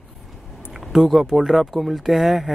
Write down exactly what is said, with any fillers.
To cup holder आपको मिलते हैं।